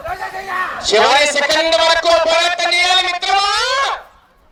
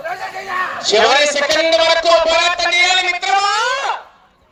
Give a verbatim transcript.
చివరి సెకండ్ వరకు పోరాటం చేయాలి మిత్రులు.